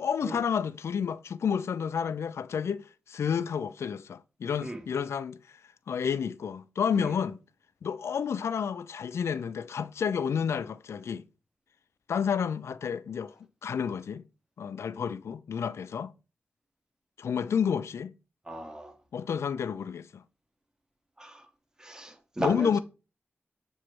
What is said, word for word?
너무 사랑하던 둘이 막 죽고 못 살던 사람이 갑자기 슥 하고 없어졌어. 이런 음. 이런 사람 어, 애인이 있고, 또 한 명은 너무 사랑하고 잘 지냈는데 갑자기 어느 날 갑자기 딴 사람한테 이제 가는 거지. 어, 날 버리고 눈앞에서 정말 뜬금없이. 아, 어떤 상대로 모르겠어. 나는 너무너무